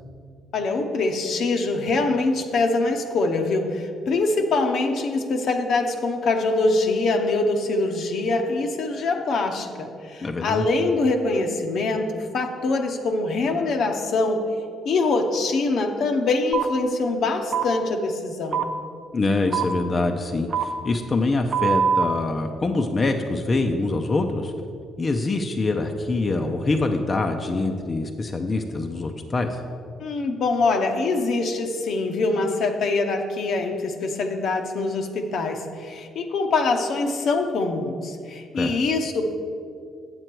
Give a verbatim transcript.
Olha, o prestígio realmente pesa na escolha, viu? Principalmente em especialidades como cardiologia, neurocirurgia e cirurgia plástica. É verdade. Além do reconhecimento, fatores como remuneração e rotina também influenciam bastante a decisão. É, isso é verdade, sim. Isso também afeta como os médicos veem uns aos outros? E existe hierarquia ou rivalidade entre especialistas dos hospitais? Hum, bom, olha, existe sim, viu, uma certa hierarquia entre especialidades nos hospitais, e comparações são comuns. E Certo. isso